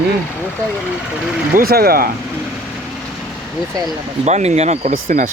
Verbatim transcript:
ಬೂಸಾಗ ಬೂಸ ಎಲ್ಲ ಬಾ ನಿಂಗೇನೋ ಕೊಡಿಸ್ತೀನಿ ಅಷ್ಟೇ.